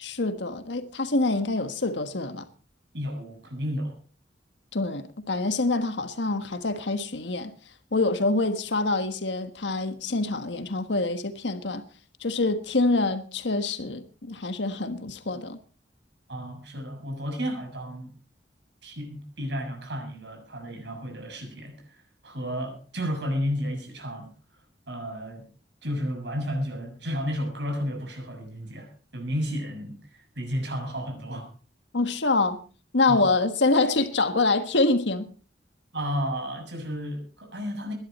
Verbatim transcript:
是的，哎，他现在应该有四十多岁了吧？有，肯定有。对，我感觉现在他好像还在开巡演，我有时候会刷到一些他现场演唱会的一些片段，就是听着确实还是很不错的。啊，是的，我昨天还刚 T B 站上看一个他的演唱会的视频，和就是和林俊杰一起唱，呃，就是完全觉得至少那首歌特别不适合林俊杰，就明显李俊唱的好很多。哦，是哦，那啊我现在去找过来听一听。啊，就是哎呀，他那